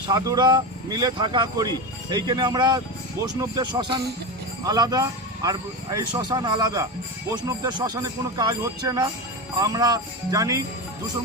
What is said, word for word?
সাধুরা মিলে থাকা করি। এইখানে আমরা বৈষ্ণবদের শ্মশান আলাদা আর এই শ্মশান আলাদা। বৈষ্ণবদের শ্মশানে কোনো কাজ হচ্ছে না, আমরা জানি।